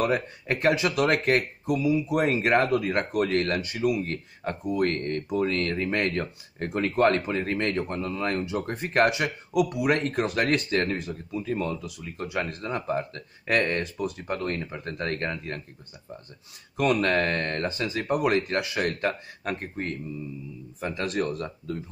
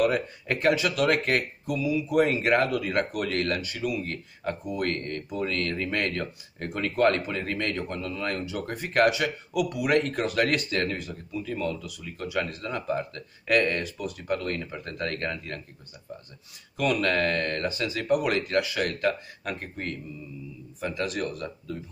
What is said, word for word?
è calciatore che comunque è in grado di raccogliere i lanci lunghi a cui poni rimedio, eh, con i quali poni rimedio quando non hai un gioco efficace, oppure i cross dagli esterni, visto che punti molto su Lico Giannis da una parte e eh, sposti Padoin per tentare di garantire anche questa fase. Con eh, l'assenza di Pavoletti la scelta, anche qui mh, fantasiosa,